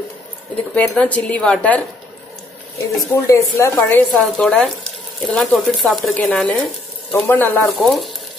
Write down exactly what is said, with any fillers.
இதுக்கு பேர் தான் சில்லி வாட்டர். இது ஸ்கூல் டேஸ்ல பழைய சாதத்தோட இதெல்லாம் தொட்டுட்டு சாப்பிட்டுருக்கேன் நான். ரொம்ப நல்லா இருக்கும்.